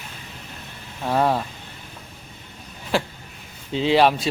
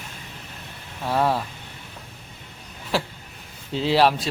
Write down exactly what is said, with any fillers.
हा ही आमची